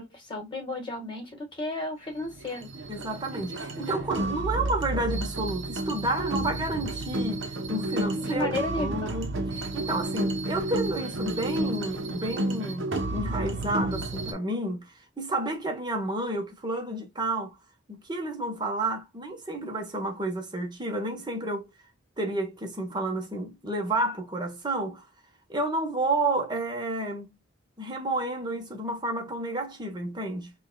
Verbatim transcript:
profissão primordialmente do que o financeiro. Exatamente. Então, não é uma verdade absoluta. Estudar não vai garantir o financeiro. De maneira nenhuma. Então, assim, eu tendo isso bem, bem enraizado, assim, pra mim, e saber que a minha mãe, ou que fulano de tal, o que eles vão falar, nem sempre vai ser uma coisa assertiva, nem sempre eu teria que, assim, falando assim, levar pro coração, eu não vou... É, remoendo isso de uma forma tão negativa, entende?